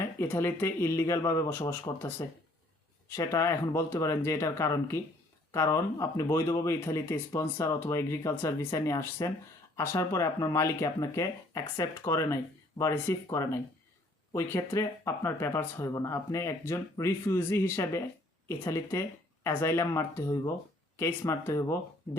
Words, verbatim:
ইতালিতে ইলিগালভাবে বসবাস করতেছে, সেটা এখন বলতে পারেন যে এটার কারণ কি? কারণ আপনি বৈধভাবে ইতালিতে স্পন্সর অথবা এগ্রিকালচার ভিসা নিয়ে আসছেন, আসার পরে আপনার মালিকে আপনাকে অ্যাকসেপ্ট করে নাই বা রিসিভ করে নাই, ওই ক্ষেত্রে আপনার পেপারস হইব না। আপনি একজন রিফিউজি হিসাবে ইতালিতে অ্যাজাইলাম মারতে হইব, কেস মারতে হইব।